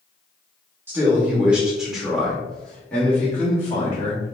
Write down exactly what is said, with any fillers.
Still, he wished to try, and if he couldn't find her,